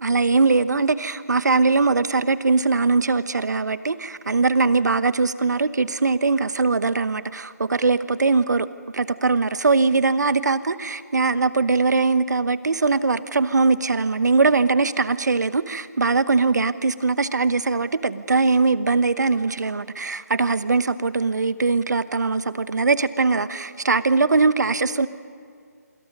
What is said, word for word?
అలా ఏం లేదు. అంటే మా ఫ్యామిలీలో మొదటిసారిగా ట్విన్స్ నా నుంచే వచ్చారు గాబట్టి, అందరూ నన్ని బాగా చూసుకున్నారు. కిడ్స్‌ని అయితే ఇంక అస్సలు వదలరనమాట. ఒకరు లేకపోతే ఇంకోరు ప్రతి ఒక్కరున్నారు. సో, ఈ విధంగా అది కాక నా అప్పుడు డెలివరీ అయింది కాబట్టి, సో, నాకు వర్క్ ఫ్రమ్ హోమ్ ఇచ్చారనమాట. నేను కూడా వెంటనే స్టార్ట్ చేయలేదు. బాగా కొంచెం గ్యాప్ తీసుకున్నాక స్టార్ట్ చేశా కాబట్టి పెద్ద ఏమి ఇబ్బంది అయితే అనిపించలేదనమాట. అటు హస్బెండ్ సపోర్ట్ ఉంది, ఇటు ఇంట్లో అత్తమామల సపోర్ట్ ఉంది. అదే చెప్పాను కదా, స్టార్టింగ్‌లో కొంచెం క్లాషెస్